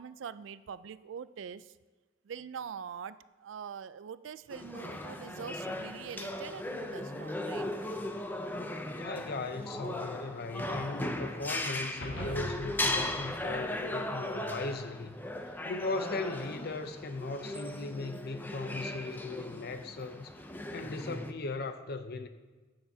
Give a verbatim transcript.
documents are made public, voters will not, uh, voters will know who deserves to be re-elected and who doesn't, right? Yeah, it's uh, right. And the performance becomes important when people vote wisely because then leaders cannot simply make big promises during elections and disappear after winning.